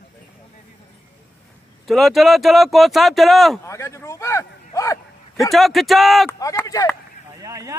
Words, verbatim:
चलो चलो चलो कोच साहब चलो आगे जरूर खिंचो खिंचो आगे पीछे।